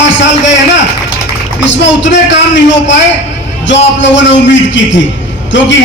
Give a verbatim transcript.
पाँच साल गए हैं ना, इसमें उतने काम नहीं हो पाए जो आप लोगों ने उम्मीद की थी, क्योंकि